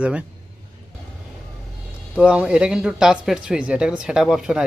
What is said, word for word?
যাবে। তো এটা কিন্তু টাচ প্যাড সুইচ, এটা কিন্তু সেটআপ অপশন